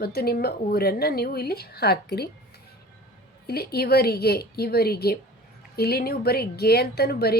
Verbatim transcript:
ಮತ್ತು ನಿಮ್ಮ ಊರನ್ನು ನೀವು ಇಲ್ಲಿ ಹಾಕಿರಿ. ಇಲ್ಲಿ ಇವರಿಗೆ ಇವರಿಗೆ ಇಲ್ಲಿ ನೀವು ಬರೀ ಗೆ ಅಂತಲೂ ಬರೀ